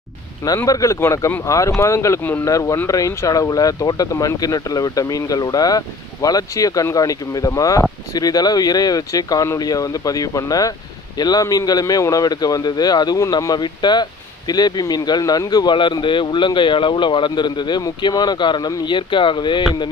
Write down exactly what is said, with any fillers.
நண்பர்களுக்கு வணக்கம். ஆறு மாதங்களுக்கு முன்னர் ஒன்றரை இன்ச் அளவில் தோட்டத்து மண் கிணற்றில் விட்ட மீன்களோட வளர்ச்சியை கண்காணிக்கும் விதமாக சிறிதளவு இறைய வச்சு காணொலியை வந்து பதிவு பண்ண எல்லா மீன்களுமே உணவெடுக்க வந்தது. அதுவும் நம்ம விட்ட திலேபி மீன்கள் நன்கு வளர்ந்து உள்ளங்கை அளவில் வளர்ந்துருந்தது. முக்கியமான காரணம் இயற்கையாகவே இந்த